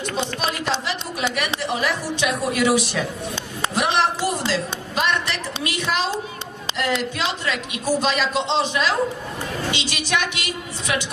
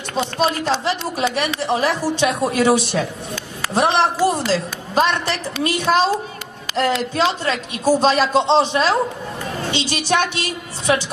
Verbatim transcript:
Rzeczpospolita według legendy o Lechu, Czechu i Rusie. W rolach głównych Bartek, Michał, Piotrek i Kuba jako orzeł i dzieciaki z przedszkola.